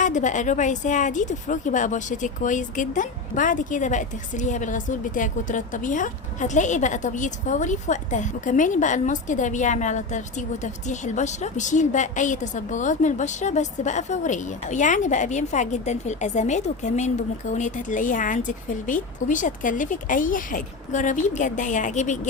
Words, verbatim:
بعد بقى الربع ساعة دي تفركي بقى بشرتك كويس جدا. بعد كده بقى تغسليها بالغسول بتاعك وترطبيها، هتلاقي بقى تبييض فوري في وقتها. وكمان بقى الماسك ده بيعمل على ترطيب وتفتيح البشرة، بيشيل بقى اي تصبغات من البشرة بس بقى فورية، يعني بقى بينفع جدا في الازمات، وكمان بمكونات هتلاقيها عندك في البيت ومش هتكلفك اي حاجة. جربيه بجد هيعجبك جدا.